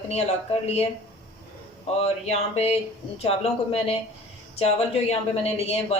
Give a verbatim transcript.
अपनी अलग कर लिए। और यहाँ पे चावलों को मैंने चावल जो यहाँ पे मैंने लिए हैं